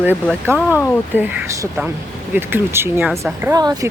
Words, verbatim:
Блекаути, що там, відключення за графік.